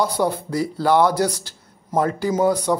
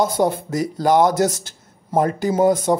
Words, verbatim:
of the largest multimers of